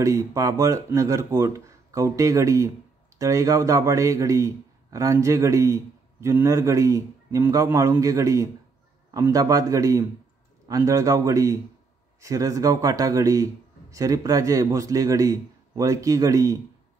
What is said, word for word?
गडी, पाबळ नगरकोट, कवटेगडी, तळेगाव दाभाडे गडी, रांजेगडी, जुन्नर गडी, निमगाव माळुंगे गडी, अहमदाबाद गडी, आंधळगाव गडी, शिरसगाव काटा गडी, शरीफराजे भोसले गडी, वळकी गडी,